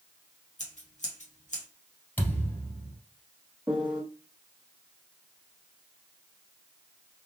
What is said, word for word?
(no speech)